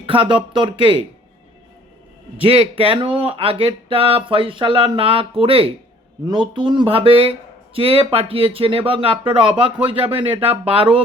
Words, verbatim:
শিক্ষা দপ্তরকে যে কেন আগেরটা ফয়সালা না করে নতুনভাবে চেয়ে পাঠিয়েছেন, এবং আপনারা অবাক হয়ে যাবেন, এটা বারো